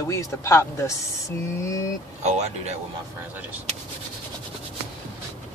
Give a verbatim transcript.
We used to pop the sn. Oh, I do that with my friends. I just.